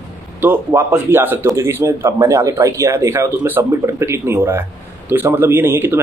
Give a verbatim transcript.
तो वापस भी आ सकते हो, क्योंकि इसमें अब मैंने आगे ट्राई किया है, देखा है, तो उसमें सबमिट बटन पर क्लिक नहीं हो रहा है। तो इसका मतलब ये नहीं है कि तुम्हें